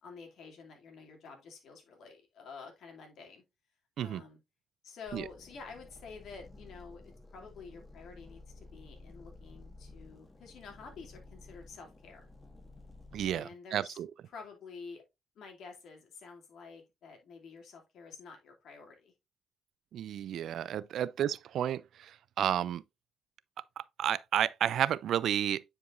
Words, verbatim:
on the occasion that you know your job just feels really, uh, kinda mundane. Mhm. Um, Yeah. so so, yeah, I would say that, you know, it's probably your priority needs to be in looking to 'cause, you know, hobbies are considered self-care. Yeah, And there's absolutely. probably my guess is it sounds like that maybe your self-care is not your priority. Yeah, at at this point, um, I I I I haven't really